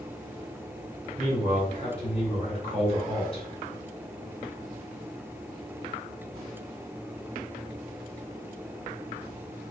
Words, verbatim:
Meanwhile, Captain Nemo had called a halt.